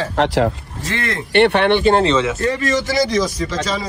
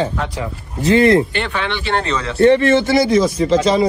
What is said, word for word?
अच्छा जी, ये फाइनल कितने दी हो जाए? ये भी उतने दी अस्सी पचानवे